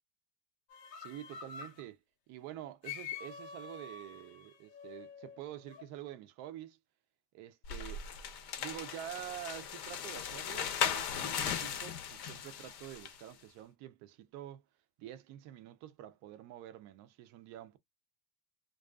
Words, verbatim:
Sí, totalmente. Y bueno, eso es, eso es algo de, este, se puedo decir que es algo de mis hobbies. Este, digo, ya sí trato de hacerlo cada cierto tiempo, y siempre trato de buscar, aunque sea un tiempecito, diez quince minutos para poder moverme, ¿no? Si es un día un poco